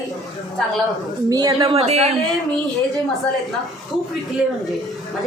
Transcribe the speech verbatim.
चांगला होतो. मी आता मध्ये मी हे जे मसाले आहेत ना खूप विकले म्हणजे